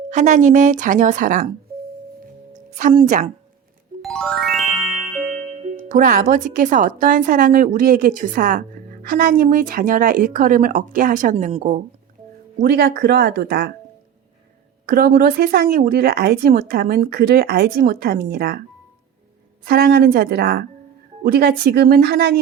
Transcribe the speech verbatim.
하나님의 자녀 사랑 삼 장. 보라, 아버지께서 어떠한 사랑을 우리에게 주사 하나님의 자녀라 일컬음을 얻게 하셨는고 우리가 그러하도다. 그러므로 세상이 우리를 알지 못함은 그를 알지 못함이니라. 사랑하는 자들아, 우리가 지금은 하나님